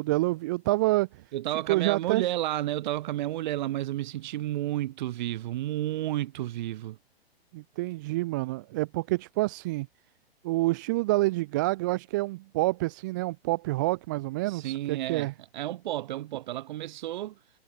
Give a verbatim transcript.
dela, eu, vi- eu tava, Eu tava com tipo, a eu já minha até, mulher lá, né? Eu tava com a minha mulher lá, mas eu me senti muito vivo, muito vivo. entendi, mano. É porque, tipo assim, o estilo da Lady Gaga, eu acho que é um pop, assim, né? Um pop rock, mais ou menos. O que é Sim, que é, é? é um pop, é um pop. Ela começou.